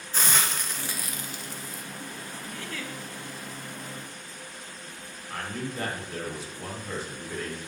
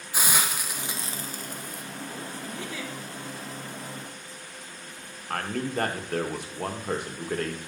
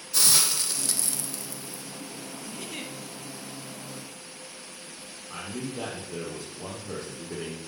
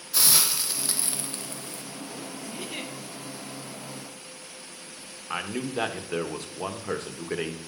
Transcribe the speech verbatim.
I knew that if there was one person who could